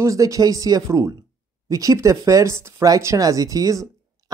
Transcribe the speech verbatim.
use the K C F rule. We keep the first fraction as it is